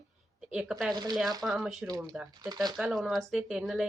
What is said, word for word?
ਤੇ ਇੱਕ ਪੈਕਟ ਲਿਆ ਆਪਾਂ ਮਸ਼ਰੂਮ ਦਾ ਤੇ ਤੜਕਾ ਲਾਉਣ ਵਾਸਤੇ ਤਿੰਨ ਲਏ